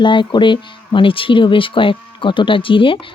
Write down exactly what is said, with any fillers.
পাতলা করে মানে ছিল বেশ কয়েক কতটা জিরে